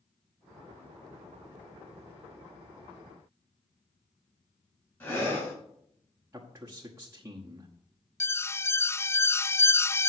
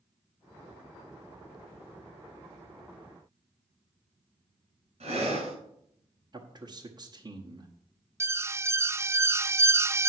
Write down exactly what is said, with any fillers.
Chapter sixteen.